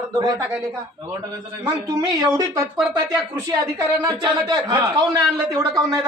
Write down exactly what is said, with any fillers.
टाकायले का? मग तुम्ही एवढी तत्परता त्या कृषी अधिकाऱ्यांना त्या काऊन नाही आणलं, तेवढं काऊन नाही?